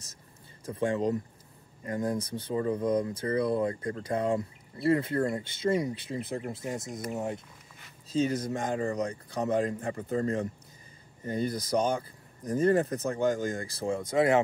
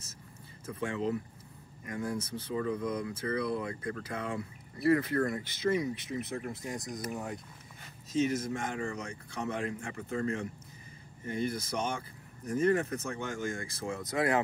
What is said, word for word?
to flammable, and then some sort of uh, material like paper towel. Even if you're in extreme, extreme circumstances and like heat is a matter of like combating hypothermia, you know, use a sock, and even if it's like lightly like soiled. So anyhow,